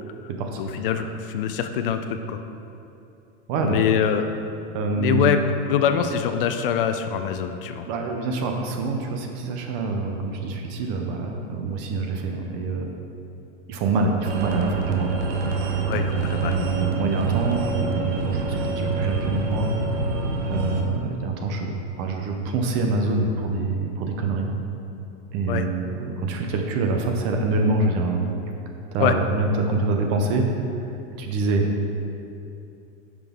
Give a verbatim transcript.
c'est parti. Au final, je je me suis repayé un truc, quoi. Ouais, bah, Mais, heu, mais hem, ouais, globalement, ces genres d'achats-là sur Amazon, tu vois? bah, bien sûr, après souvent, tu vois, ces petits achats-là, heu, comme tu dis futiles, heu, bah, heu, moi aussi, hein, je les fais, hein et heu, ils font mal, ils font mal à la fin du mois. Ouais, ils font très mal. Heu, moi, il y a un temps, heu, je pense que tu es plus jeune que moi, heu, il y a un temps, je bah, je je ponçais Amazon pour des pour des conneries et Ouais, heu, quand tu fais le calcul à la fin, c'est annuellement, je veux dire, hein, tu as ouais. combien tu as combien tu as dépensé, tu disais